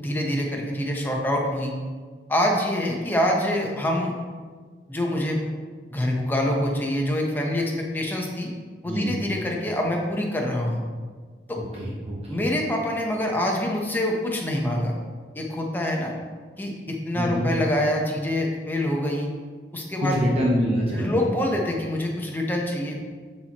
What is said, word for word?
धीरे-धीरे करके चीज़ें सॉर्ट आउट हुई। आज ये है कि आज हम जो मुझे घर वालों को चाहिए, जो एक फैमिली एक्सपेक्टेशंस थी, वो जी, धीरे-धीरे करके अब मैं पूरी कर रहा हूँ। तो ओके, ओके। मेरे पापा ने मगर आज भी मुझसे कुछ नहीं माँगा। एक होता है ना कि इतना हुँ, रुपए लगाया, चीज़ें फ़ेल हो गई, उसके कुछ बाद रिटर्न मिलना चाहिए। लोग बोल देते हैं कि मुझे कुछ रिटर्न चाहिए।